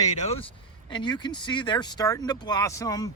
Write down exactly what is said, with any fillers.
tomatoes, and you can see they're starting to blossom.